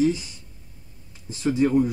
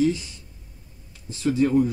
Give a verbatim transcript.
Isso dirige